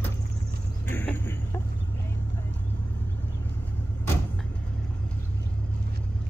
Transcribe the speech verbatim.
(no speech)